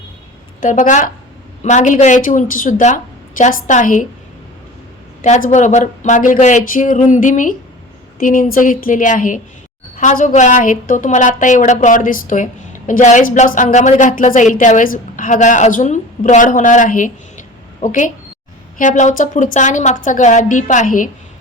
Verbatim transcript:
तर बघा मागील गळ्याची उंची सुद्धा जास्त आहे, त्याचबरोबर मागील गळ्याची रुंदी मी तीन इंच घेतलेली आहे। हा जो गळा आहे तो तुम्हाला आता एवढा ब्रॉड दिसतोय, पण ज्यावेळेस ब्लाउज अंगामध्ये घातला जाईल त्यावेळेस हा गळा अजून ब्रॉड होणार आहे। ओके, ह्या ब्लाउजचा पुढचा आणि मागचा गळा डीप आहे